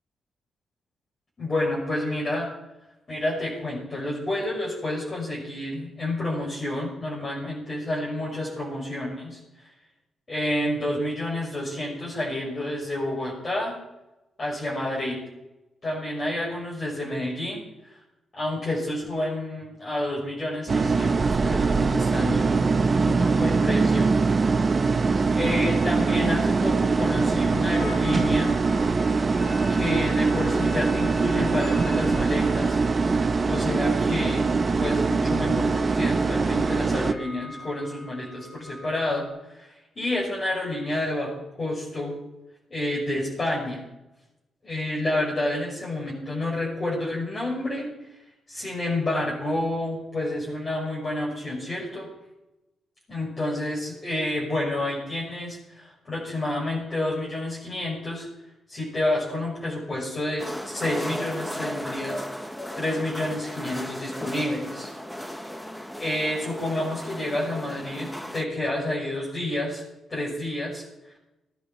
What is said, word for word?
Bueno, pues mira, mira, te cuento, los vuelos los puedes conseguir en promoción, normalmente salen muchas promociones, en dos millones doscientos saliendo desde Bogotá hacia Madrid. También hay algunos desde Medellín, aunque estos suben a dos millones seiscientos, que son bastante buen precio. Eh, también hace poco conocí una aerolínea que de por sí ya te incluye el valor de las maletas, o sea que pues mucho mejor porque realmente las aerolíneas cobran sus maletas por separado y es una aerolínea de bajo costo eh, de España. Eh, la verdad en este momento no recuerdo el nombre, sin embargo pues es una muy buena opción, ¿cierto? Entonces, eh, bueno, ahí tienes aproximadamente dos millones quinientos. Si te vas con un presupuesto de seis millones, tendrías tres millones quinientos disponibles. Eh, supongamos que llegas a Madrid, te quedas ahí dos días, tres días.